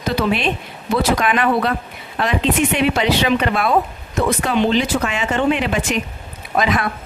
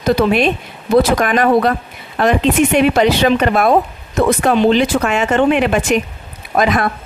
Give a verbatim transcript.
तो तुम्हें वो चुकाना होगा। अगर किसी से भी परिश्रम करवाओ तो उसका मूल्य चुकाया करो मेरे बच्चे। और हाँ,